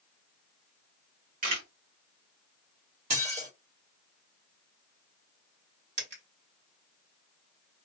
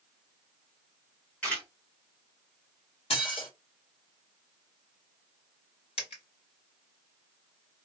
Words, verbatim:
(no speech)